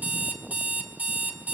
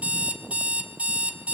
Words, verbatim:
(no speech)